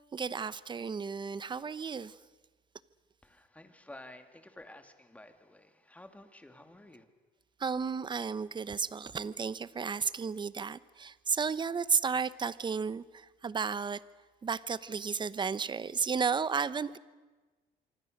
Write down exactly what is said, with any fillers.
Good afternoon. How are you? I'm fine. Thank you for asking, by the way. How about you? How are you? Um, I am good as well, and thank you for asking me that. So yeah, let's start talking about bucket list adventures. You know, I've been